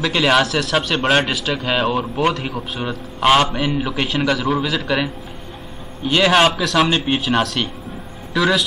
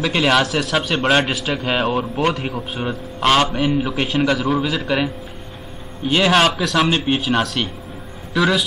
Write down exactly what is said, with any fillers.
के लिहाज से सबसे बड़ा डिस्ट्रिक्ट है और बहुत ही खूबसूरत। आप इन लोकेशन का ज़रूर विज़िट करें। यह है आपके सामने पीर चनासी। टूरिस्ट